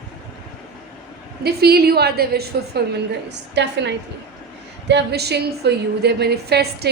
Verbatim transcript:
They feel you are their wish fulfillment, guys. Definitely. They are wishing for you. They're manifesting.